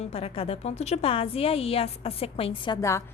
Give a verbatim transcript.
para cada ponto de base, e aí a, a sequência da